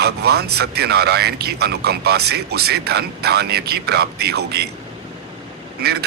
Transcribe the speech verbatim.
भगवान सत्यनारायण की अनुकंपा से उसे धन धान्य की प्राप्ति होगी। निर्धन